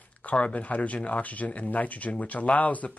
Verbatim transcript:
carbon, hydrogen, oxygen, and nitrogen, which allows the